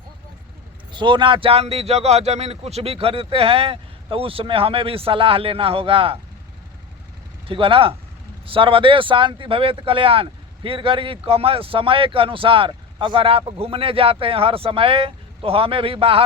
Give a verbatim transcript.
सोना चांदी जगह जमीन कुछ भी खरीदते हैं तो उसमें हमें भी सलाह लेना होगा, ठीक है ना। सर्वदेश शांति भवेत कल्याण। फिर करेगी समय के अनुसार अगर आप घूमने जाते हैं हर समय तो हमें भी बाहर